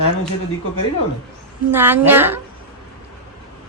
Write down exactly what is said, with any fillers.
નાનું છે તો દીકો કરી લો ને. ના ના